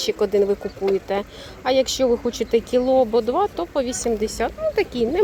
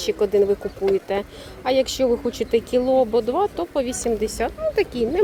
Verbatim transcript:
один ви купуєте. А якщо ви хочете кіло або два, то по вісімдесят. Ну, такі, не